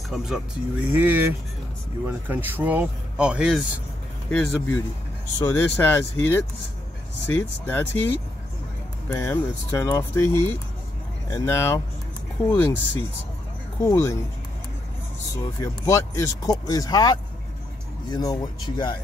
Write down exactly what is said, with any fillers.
Comes up to you here. You want to control. Oh, here's here's the beauty. So this has heated seats. That's heat. Bam. Let's turn off the heat. And now cooling seats. Cooling. So if your butt is is hot, you know what you got.